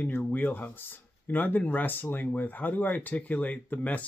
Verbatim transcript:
in your wheelhouse. You know, I've been wrestling with how do I articulate the message